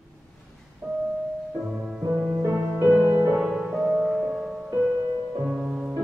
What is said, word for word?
(no speech)